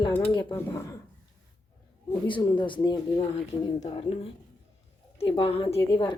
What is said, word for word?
ਲਾਵਾਂਗੇ ਆਪਾਂ ਬਾਹਾਂ, ਉਹ ਵੀ ਤੁਹਾਨੂੰ ਦੱਸਦੇ ਹਾਂ ਵੀ ਬਾਹਾਂ ਕਿਵੇਂ ਉਤਾਰਨੀਆਂ। ਤੇ ਬਾਹਾਂ 'ਚ ਇਹਦੇ ਵਰਕ